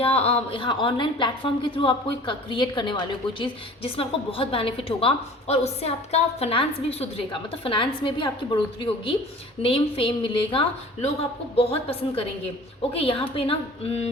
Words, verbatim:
या यहाँ online platform के थ्रू आप कोई क्रिएट करने वाले हो कोई चीज़ जिसमें आपको बहुत बेनिफिट होगा और उससे आपका फाइनेंस भी सुधरेगा, मतलब फाइनेंस में भी आपकी बढ़ोतरी होगी, नेम फेम मिलेगा, लोग आपको बहुत पसंद करेंगे। ओके, यहाँ पे ना